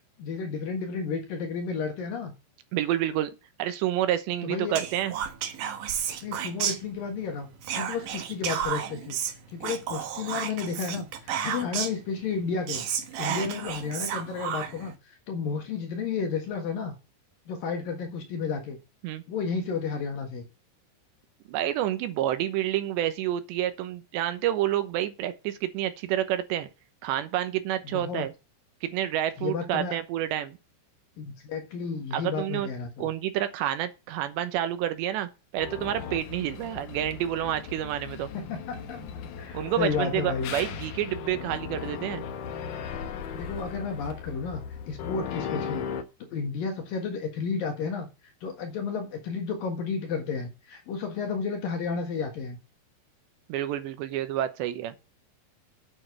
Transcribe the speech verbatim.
जैसे different different weight category में लड़ते हैं ना। बिल्कुल, बिल्कुल। अरे सुमो रेसलिंग तो भी तो भाई करते हैं। Want to know a नहीं, सुमो secret? रेसलिंग की बात नहीं कर रहा हूँ, There मैं तो are बस कुश्ती many की बात कर रहा हूँ स्पेशली। times क्योंकि when कुश्ती all में यार I मैंने can देखा है ना, think कि हरियाणा about में स्पेशली इंडिया के is इंडिया में murdering हरियाणा के अंदर अगर बात करो someone. ना, तो मोस्टली जितने भी रेसलर्स है ना जो फाइट करते हैं कुश्ती में जाके, हम्म वो यहीं से होते हैं, हरियाणा से। भाई तो उनकी बॉडी बिल्डिंग वैसी होती है, तुम जानते हो वो लोग भाई प्रैक्टिस कितनी अच्छी तरह करते हैं, खान पान कितना अच्छा होता है, बहुत। कितने ड्राई ये फ्रूट्स बात तो मैं खाते हैं पूरे टाइम। एग्जैक्टली यही अगर बात तुमने मैं उन, कह रहा था। उनकी तरह खाना खान पान चालू कर दिया ना, पहले तो तुम्हारा पेट नहीं झेल पाएगा, गारंटी बोला हूँ आज के जमाने में तो। उनको सही बचपन बात से है भाई। भाई घी के डिब्बे खाली कर देते हैं। देखो अगर मैं बात करूँ ना स्पोर्ट की स्पेशली, तो इंडिया सबसे ज्यादा जो एथलीट आते हैं ना, जो जब मतलब एथलीट जो कॉम्पिटिट करते हैं, वो सबसे ज्यादा मुझे लगता है हरियाणा से ही आते हैं। बिल्कुल बिल्कुल, ये तो बात सही है।